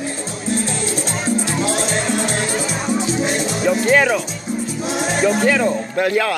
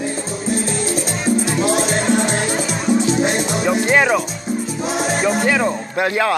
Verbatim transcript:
Yo quiero, yo quiero pelear.